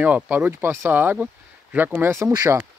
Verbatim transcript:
Ó, parou de passar água, já começa a murchar.